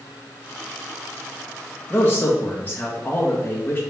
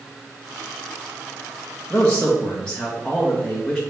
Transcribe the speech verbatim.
Those silkworms have all that they wish